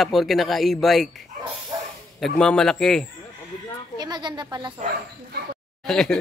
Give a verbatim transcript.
Porque naka e-bike. Nagmamalaki. Eh maganda pala, sorry.